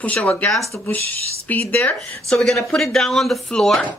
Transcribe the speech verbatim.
push our gas to push speed there. So we're gonna put it down on the floor